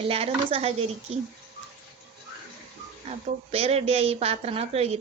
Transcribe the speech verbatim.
എല്ലാവരും ഒന്ന് സഹകരിക്കും. അപ്പോൾ ഉപ്പ റെഡിയായി, പാത്രങ്ങളൊക്കെ കഴുകി